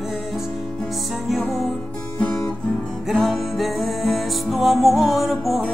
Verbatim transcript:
Señor, grande es tu amor por